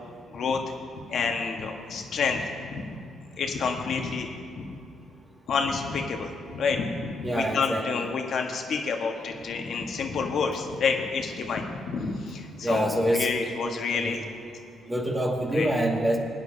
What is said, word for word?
growth and strength, it's completely unspeakable, right? We Yeah, can't exactly. uh, we can't speak about it in simple words, right? It's divine. So Yeah, so it's it was really good to talk with you, great. and let's